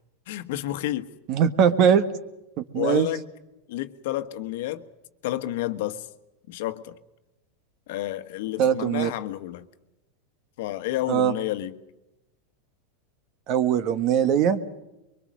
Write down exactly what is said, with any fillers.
مش مخيف. ماشي. وقال ماشي. لك ليك ثلاث امنيات، ثلاث امنيات بس مش اكتر. آه اللي ثلاث تتمناه أمنيات. هعمله لك. فايه اول اه. امنية ليك؟ أول أمنية ليا